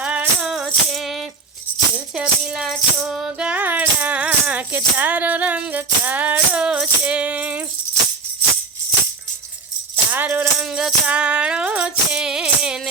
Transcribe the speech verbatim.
છે છબીલા છોગાડા કે તારો રંગ કાળો છે તારો રંગ કાળો છે